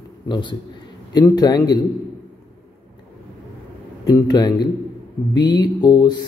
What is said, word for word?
Now see, in triangle, in triangle B O C